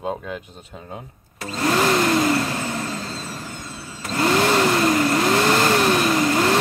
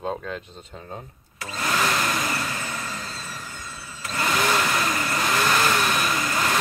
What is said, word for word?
volt gauge as I turn it on.